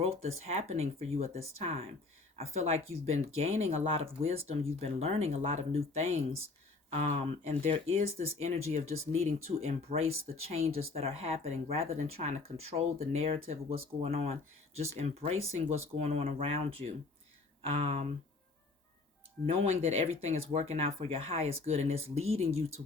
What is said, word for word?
growth that's happening for you at this time. I feel like you've been gaining a lot of wisdom. You've been learning a lot of new things. Um, and there is this energy of just needing to embrace the changes that are happening rather than trying to control the narrative of what's going on, just embracing what's going on around you. Um, knowing that everything is working out for your highest good and it's leading you to